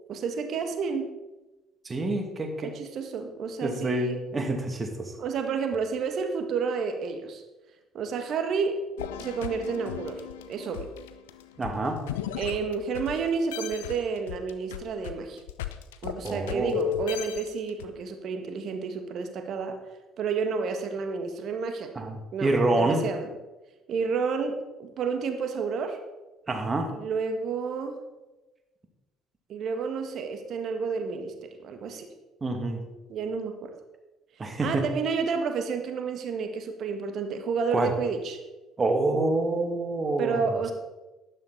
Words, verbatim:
¿Ustedes qué, qué hacen? Sí, ¿qué, Qué qué? chistoso. O sea, Sí, si, está chistoso. o sea, por ejemplo, si ves el futuro de ellos, o sea, Harry se convierte en Auror, es obvio. Ajá. Em, Hermione se convierte en la ministra de magia. O sea, que digo, Oh. obviamente sí, porque es súper inteligente y súper destacada, pero yo no voy a ser la ministra de magia. Ajá. No, ¿Y Ron? demasiado. Y Ron, por un tiempo es Auror, Ajá. luego, y luego, no sé, está en algo del ministerio, algo así. Ujú. Ya no me acuerdo. Ah, también hay otra profesión que no mencioné, que es súper importante, jugador de ¿Cuál? Quidditch. Pero, Oh. o,